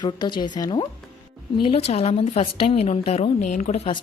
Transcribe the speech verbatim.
ఫ్రూట్తో చేశాను. మీలో చాలామంది ఫస్ట్ టైం వినుంటారు, నేను కూడా ఫస్ట్